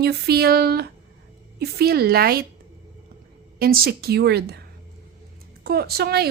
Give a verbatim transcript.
you feel you feel light and secured. So ngayon,